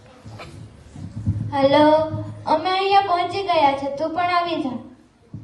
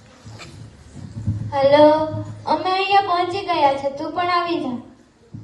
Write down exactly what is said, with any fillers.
Hello, અમે અહીંયા પહોંચી ગયા છે, તું પણ આવી જા.